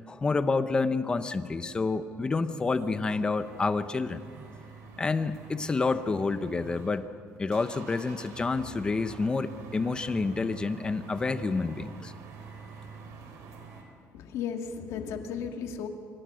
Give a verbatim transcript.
more about learning constantly so we don't fall behind our, our children. And it's a lot to hold together, but it also presents a chance to raise more emotionally intelligent and aware human beings. Yes, that's absolutely so